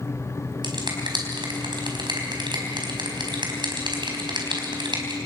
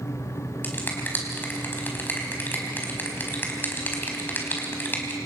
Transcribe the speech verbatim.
(no speech)